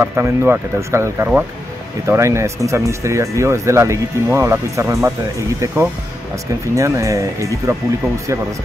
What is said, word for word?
departamentuak eta Euskal Elkargoak, eta orain Hezkuntza Ministerioak dio ez dela legitimoa olako hitzarmen bat egiteko, azken finean egitura publiko guztiak